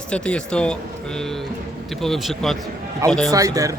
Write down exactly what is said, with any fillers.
Niestety jest to y, typowy przykład upadającego,